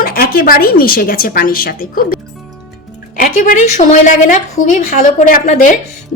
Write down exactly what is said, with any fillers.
একেবারেই মিশে গেছে পানির সাথে, খুব একেবারেই সময় লাগে না, খুবই ভালো করে আপনাদের